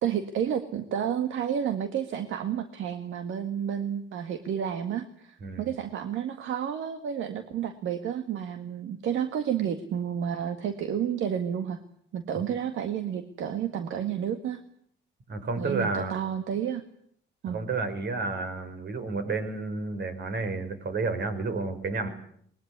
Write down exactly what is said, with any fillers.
Tôi thì ý là tớ thấy là mấy cái sản phẩm mặt hàng mà bên bên mà Hiệp đi làm á, mấy cái Ừ. sản phẩm đó nó khó, với lại nó cũng đặc biệt á, mà cái đó có doanh nghiệp mà theo kiểu gia đình luôn hả? Mình tưởng cái đó phải doanh nghiệp cỡ như tầm cỡ nhà nước á, À, không, tức doanh nghiệp to là to một tí á. à, Ừ. không tức là ý là ví dụ một bên để nói này có dễ hiểu nhá, ví dụ cái nhà